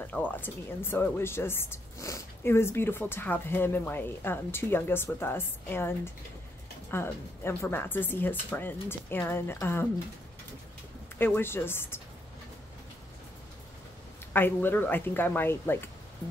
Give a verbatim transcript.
a lot to me, and so it was just, it was beautiful to have him and my um, two youngest with us, and um, and for Matt to see his friend, and um, it was just, I literally, I think I might like